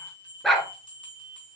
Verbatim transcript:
(no speech)